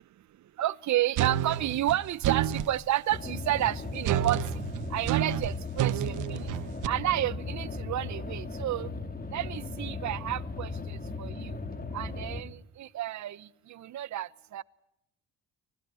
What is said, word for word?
Okay, I'm coming. You want me to ask you question? I thought you said I should be in a hot seat and you wanted to express your feelings. And now you're beginning to run away. So let me see if I have questions for you. And then it, uh, you will know that. Uh,